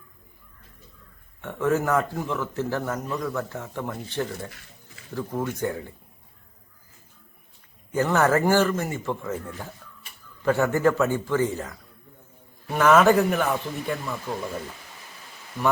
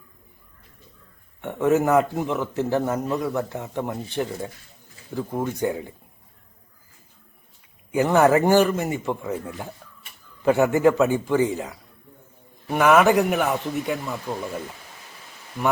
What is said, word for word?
ഒരു നാട്ടിൻപുറത്തിൻ്റെ നന്മകൾ പറ്റാത്ത മനുഷ്യരുടെ ഒരു കൂടിച്ചേരൽ എന്നരങ്ങേറുമെന്ന് ഇപ്പോൾ പറയുന്നില്ല. പക്ഷെ അതിൻ്റെ പടിപ്പുരയിലാണ്. നാടകങ്ങൾ ആസ്വദിക്കാൻ മാത്രമുള്ളതല്ല.